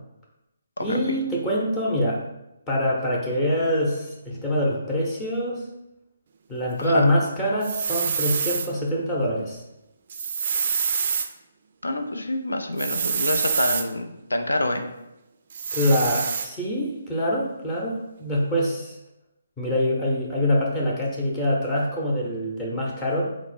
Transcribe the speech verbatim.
Y te cuento, mira, para, para que veas el tema de los precios, la entrada más cara son trescientos setenta dólares. Ah, no, pues sí, más o menos. No está tan, tan caro, ¿eh? La, sí, claro, claro. Después, mira, hay, hay, hay una parte de la cancha que queda atrás como del, del más caro.